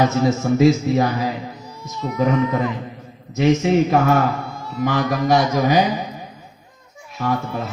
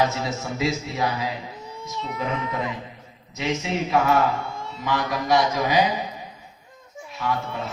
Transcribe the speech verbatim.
जी ने संदेश दिया है, इसको ग्रहण करें। जैसे ही कहा माँ गंगा जो है हाथ बढ़ा